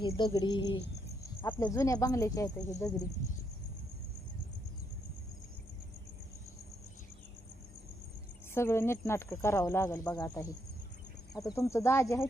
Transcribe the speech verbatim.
ही दगडी आपल्या जुन्या बंगल्याची आहेत ही दगडी. सगळं नीटनाटकं करावं लागेल बघा. आता हे आता तुमचं दाजी आहे